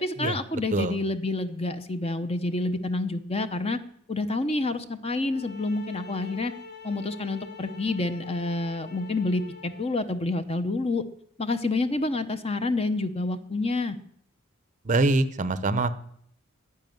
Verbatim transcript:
Tapi sekarang Iya, aku udah jadi betul. lebih lega sih, Bang, udah jadi lebih tenang juga karena udah tahu nih harus ngapain sebelum mungkin aku akhirnya memutuskan untuk pergi dan, eee, mungkin beli tiket dulu atau beli hotel dulu. Makasih banyak nih, Bang, atas saran dan juga waktunya. Baik, sama-sama.